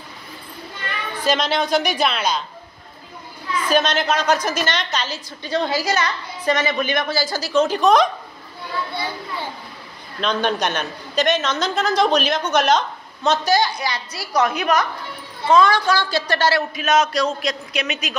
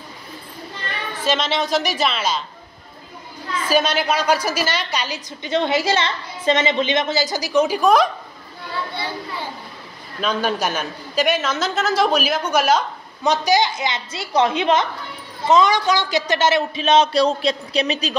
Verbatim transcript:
से माने होचंदी जांला से माने कौन करछंती ना काली छुट्टी जो होइगला से माने बुलिबा को जाइछंती कोठी को नंदनकानन तेबे नंदनकानन जो बुलिबा को गलो मते आज कहबो कौन कौन केतेटारे उठिल केमिति